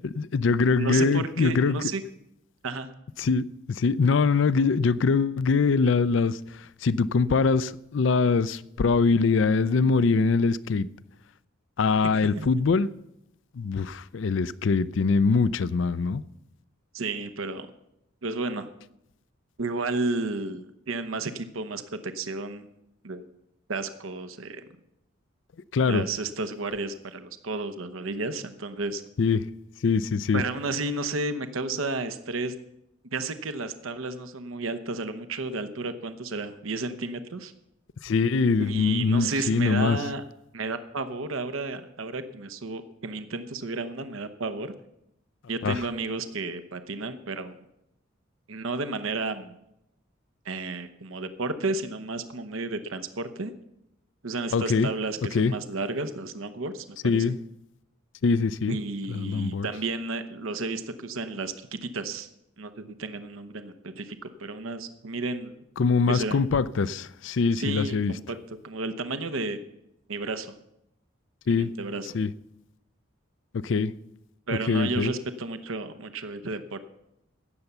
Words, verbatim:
Yo creo No sé que, por yo qué, creo no que, sé. Ajá. sí, sí, no, no, no, que yo, yo creo que la- las, si tú comparas las probabilidades de morir en el skate a el fútbol, uf, el skate tiene muchas más, ¿no? Sí, pero pues bueno, igual tienen más equipo, más protección de cascos, eh, Claro, las, estas guardias para los codos, las rodillas, entonces, sí, sí, sí, pero sí. aún así, no sé, me causa estrés. Ya sé que las tablas no son muy altas, a lo mucho de altura, ¿cuánto será? ¿Diez centímetros? Sí, Y no mm, sé, sí, me no más. da, me da pavor ahora, ahora que me subo, que me intento subir a una, me da pavor. Yo tengo Ah, amigos que patinan, pero no de manera eh, como deporte, sino más como medio de transporte. Usan ok, estas tablas que ok, son más largas, las longboards, me parece. sí, sí, sí, sí, las Y longboards. también eh, los he visto que usan las chiquititas. No sé si tengan un nombre en específico, pero unas miden, Como ¿qué más serán? compactas, sí, sí, las he Sí, visto. compacto, como del tamaño de mi brazo, mi Sí, antebrazo. sí, ok, ok, Pero no, ok. yo respeto mucho, mucho este deporte.